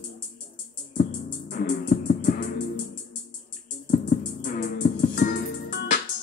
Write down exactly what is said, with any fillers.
(no speech)